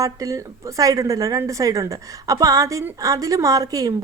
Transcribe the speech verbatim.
പാർട്ടിൽ സൈഡുണ്ടല്ലോ, രണ്ട് സൈഡുണ്ട്. അപ്പോൾ അതിൻ അതിൽ മാർക്ക് ചെയ്യുമ്പോൾ